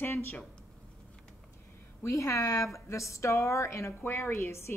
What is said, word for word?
potential. We have the star in Aquarius here.